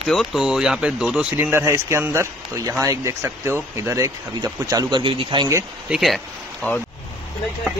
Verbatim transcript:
हो तो यहाँ पे दो दो सिलेंडर है इसके अंदर। तो यहाँ एक देख सकते हो, इधर एक, अभी आपको चालू करके भी दिखाएंगे, ठीक है। और